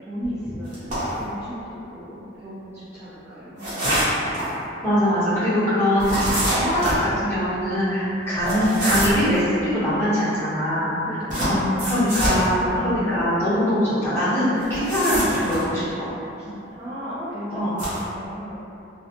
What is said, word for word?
돈이 있으면 관심도 있고 배워보면 좋지 않을까요? 맞아, 맞아. 그리고 그런 성악 같은 경우는 강 강의비 레슨비도 만만치 않잖아. 그죠. 어 그러니까, 그러니까 너무너무 좋다. 나는 기타를 좀 배워보고 싶어. 기타? 어 어. 괜찮다.